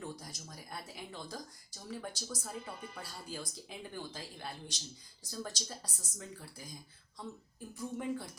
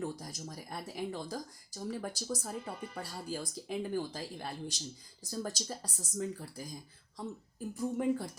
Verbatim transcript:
होता है जो हमारे at the end of the, जब हमने बच्चे को सारे टॉपिक पढ़ा दिया उसके एंड में होता है इवैल्यूएशन, जिसमें बच्चे का असेसमेंट करते हैं, हम इम्प्रूवमेंट करते हैं